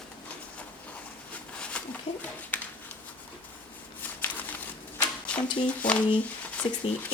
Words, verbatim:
Okay. twenty, forty, sixty,